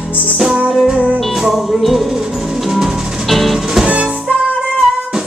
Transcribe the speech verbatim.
Started for me.